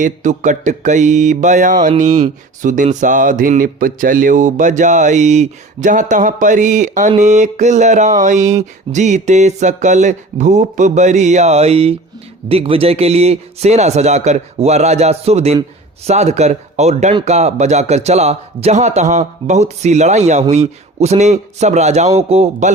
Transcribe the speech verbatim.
हेतु कट कई बयानी, सुदिन साधि निप चल्यो बजाई। जहाँ तहाँ परी अनेक लड़ाई, जीते सकल भूप बरियाई। दिग्विजय के लिए सेना सजाकर वह राजा शुभ दिन साध कर और डंका बजाकर चला। जहाँ तहाँ बहुत सी लड़ाइयाँ हुई। उसने सब राजाओं को बल